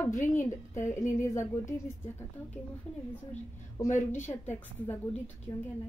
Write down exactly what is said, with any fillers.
bring in nini za Godiri sijakata. Okay, umefanya vizuri. Umerudisha text za Godiri tukiongea na